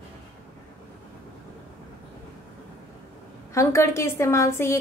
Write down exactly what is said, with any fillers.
हंकड़ के इस्तेमाल से ये